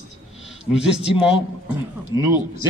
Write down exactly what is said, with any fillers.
Nous estimons, nous